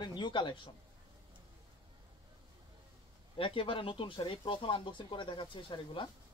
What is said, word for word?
New collection, একেবারে নতুন শাড়ি, প্রথম আনবক্সিং করে দেখাচ্ছি এই শাড়িগুলা।